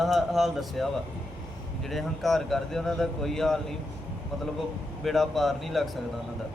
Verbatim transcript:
ਹਾਲ ਦੱਸਿਆ ਵਾ। ਜਿਹੜੇ ਹੰਕਾਰ ਕਰਦੇ ਉਹਨਾਂ ਦਾ ਕੋਈ ਹਾਲ ਨਹੀਂ, ਮਤਲਬ ਉਹ ਬੇੜਾ ਪਾਰ ਨਹੀਂ ਲੱਗ ਸਕਦਾ ਉਹਨਾਂ ਦਾ।